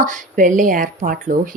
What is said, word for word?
పెళ్లి ఏర్పాట్లు